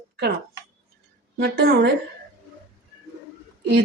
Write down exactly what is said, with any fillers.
വെക്കണം. എന്നിട്ട് നമ്മൾ